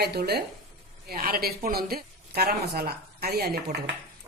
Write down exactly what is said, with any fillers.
தூள், அரை டீஸ்பூன் வந்து கரம் மசாலா, அதையும் அதிலே போட்டுக்கிறோம்.